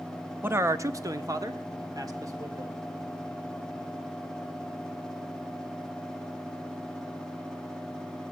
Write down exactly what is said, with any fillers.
What are our troops doing, Father? Asked Miss Woodville.